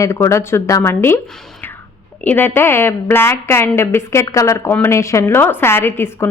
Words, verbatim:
అనేది కూడా చూద్దామండి. ఇదైతే బ్లాక్ అండ్ బిస్కెట్ కలర్ కాంబినేషన్లో శారీ తీసుకున్నాను.